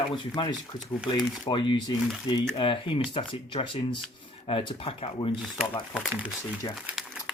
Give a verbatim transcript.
Once we've managed the critical bleeds by using the uh, hemostatic dressings uh, to pack out wounds and start that clotting procedure.